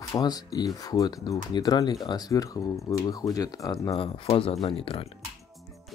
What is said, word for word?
фаз, и вход двух нейтралей, а сверху выходит одна фаза, одна нейтраль.